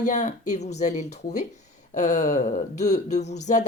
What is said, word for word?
et vous allez le trouver, euh, de, de vous adapter